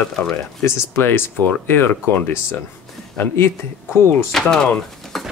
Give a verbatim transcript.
that area. This is place for air condition, and it cools down